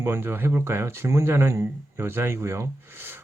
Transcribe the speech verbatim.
먼저 해볼까요? 질문자는 여자이고요.